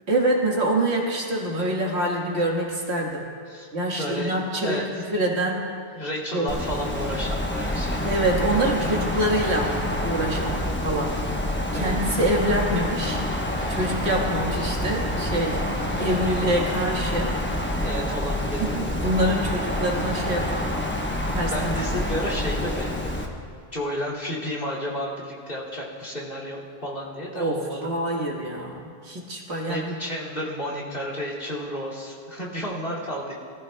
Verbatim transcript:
Evet, mesela ona yakıştırdım. Öyle hâlini görmek isterdim. Yaşlı, Böyle, inatçı, evet, küfür eden, Rachel'la böyle falan uğraşan böyle mesela. Evet, onların çocuklarıyla uğraşan falan. Kendisi evlenmemiş, çocuk yapmamış işte, şey, evliliğe karşı. Evet, olabilir. Bunların çocuklarına şey yapıyor. Ben dizi bir ara şeyde bekledim. Joel and Phoebe mi acaba birlikte yapacak bu senaryo falan diye de Of, olmadı. hayır ya. Hiç ben Hep yani Chandler, Monica, Rachel, Ross. Bir onlar kaldı.